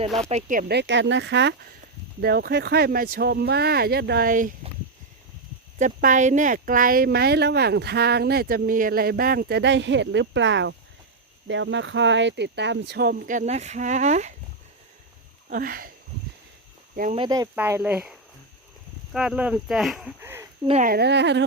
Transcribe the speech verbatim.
เดี๋ยวเราไปเก็บด้วยกันนะคะเดี๋ยวค่อยๆมาชมว่าย่าดอยจะไปเนี่ยไกลไหมระหว่างทางเนี่ยจะมีอะไรบ้างจะได้เห็ดหรือเปล่าเดี๋ยวมาคอยติดตามชมกันนะคะยังไม่ได้ไปเลยก็เริ่มจะเหนื่อยแล้วนะคะ